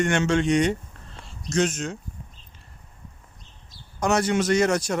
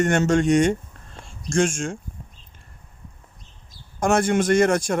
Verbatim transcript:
bölgeyi, gözü, anacığımıza yer açarak